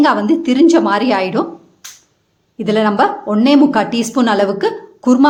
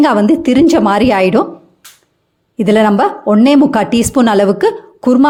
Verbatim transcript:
தேங்காய் வந்து திரிஞ்ச மாதிரி ஆகிடும். இதில் நம்ம ஒன்றே முக்கால் டீஸ்பூன் அளவுக்கு குருமா